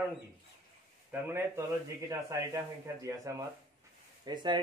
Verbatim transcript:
কারণ কি তার মানে তলের যে কিটা চারিটা সংখ্যা দিয়া আছে আমার এই